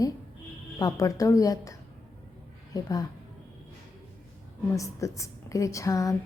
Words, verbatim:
पापड तळूयात. हे पहा मस्तच किती छान